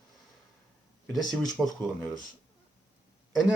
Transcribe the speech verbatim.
Bir de Switch Mod kullanıyoruz.